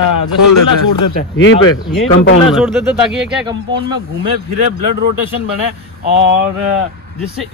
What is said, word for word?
छोड़ देते हैं यहीं पे कंपाउंड छोड़ देते ताकि ये क्या कंपाउंड में घूमे फिरे, ब्लड रोटेशन बने और जिससे